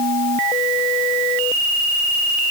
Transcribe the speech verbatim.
(no speech)